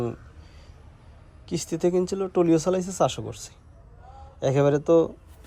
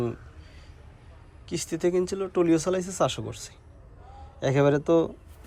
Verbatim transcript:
কিস্তিতে কিনছিল, টলিও চালাইছে, চাষও করছে, একেবারে তো